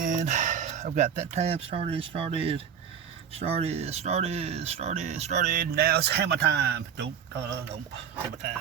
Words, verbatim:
And I've got that tab started, started, started, started, started, started. Now it's hammer time. Nope, no, no, no, hammer time.